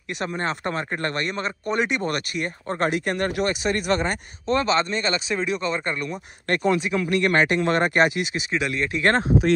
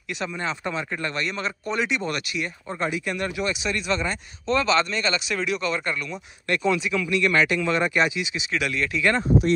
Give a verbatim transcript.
ये सब मैंने आफ्टर मार्केट लगवाई है, मगर क्वालिटी बहुत अच्छी है। और गाड़ी के अंदर जो एक्सेसरीज वगैरह हैं वो मैं बाद में एक अलग से वीडियो कवर कर लूँगा, लाइक कौन सी कंपनी के मैटिंग वगैरह क्या चीज़ किसकी डली है, ठीक है ना। तो